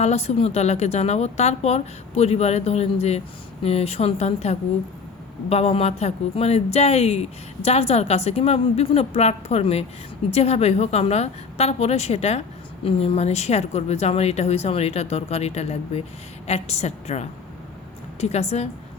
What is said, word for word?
আল্লাহ সুবহানাহু ওয়া তাআলাকে জানাবো। তারপর পরিবারে ধরেন যে সন্তান থাকুক, বাবা মা থাকুক, মানে যাই যার যার কাছে কিংবা বিভিন্ন প্ল্যাটফর্মে যেভাবেই হোক আমরা তারপরে সেটা মানে শেয়ার করবে যে আমার এটা হয়েছে, আমার এটা দরকার, এটা লাগবে, অ্যাটসেট্রা। ঠিক আছে।